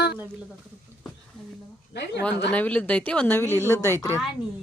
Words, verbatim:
ಒಂದ್ ನವಿಲದ್ದೈತಿ ಒಂದ್ ನವಿಲ್ ಇಲ್ಲದ್ದೈತ್ರಿ.